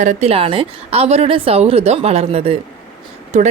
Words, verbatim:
തരത്തിലാണ് അവരുടെ സൗഹൃദം വളർന്നത്.